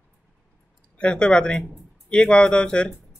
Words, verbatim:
कोई बात नहीं। एक बात बताओ सर,